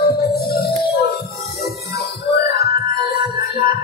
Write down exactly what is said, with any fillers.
(no speech)